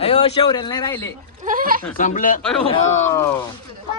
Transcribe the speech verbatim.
अयो शौर्याला नाही राहिले संपलं.